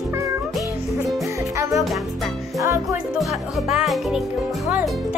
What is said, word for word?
É o meu gato, tá? Uma coisa do roubar, que nem uma roda.